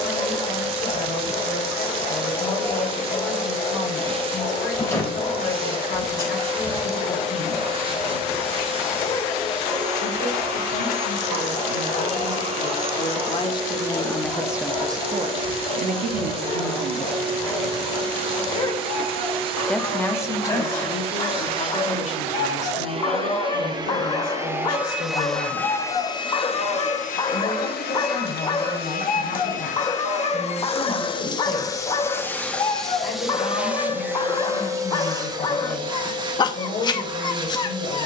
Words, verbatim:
Like you mentioned, uh, motivation actually comes in the first place when having actual physical things because some people don't uh, like to be on the headstones of sport and activities around them. That massive proximity to other relationships may influence the wish stable lives. Working with someone who might have that may feel guilty too. I've designed very disciplined communities that way, low degree routines